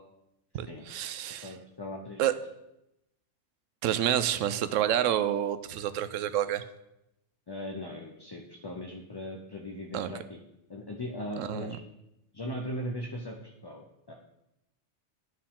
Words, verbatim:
Sim, estava estava triste. Ah, três meses, mas a trabalhar ou a fazer outra coisa qualquer? Ah, não, eu saí de Portugal mesmo para, para vir viver Ah, para ok. aqui. A- a- a- aliás, Ah, já não é a primeira vez que eu saio de Portugal.